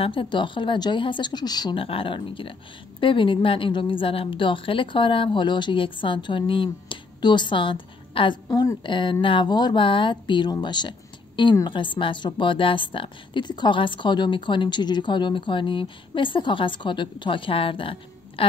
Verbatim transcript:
سمت داخل و جایی هستش که رو شونه قرار میگیره. ببینید من این رو میذارم داخل کارم، هولوش یک سانت و نیم دو سانت از اون نوار باید بیرون باشه. این قسمت رو با دستم، دیدید کاغذ کادو میکنیم چجوری کادو میکنیم؟ مثل کاغذ کادو تا کردن.